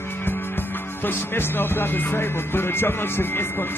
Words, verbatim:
Ktoś śmieszny obrazy sejmu, który ciągnąć się nie skończy.